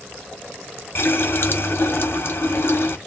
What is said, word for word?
(no speech)